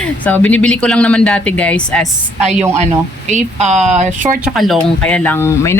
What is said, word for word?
So, binibili ko lang naman dati guys as ay uh, yung ano, a, uh, short tsaka long. Kaya lang, may